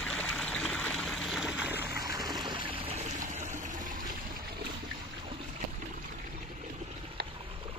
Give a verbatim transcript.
(no speech)